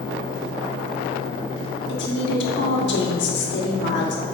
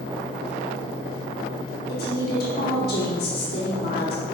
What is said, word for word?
It needed all Jane's steady miles